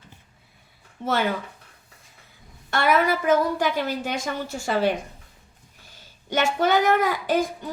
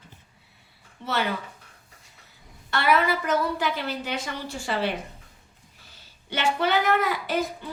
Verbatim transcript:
Bueno, ahora una pregunta que me interesa mucho saber. ¿La escuela de ahora es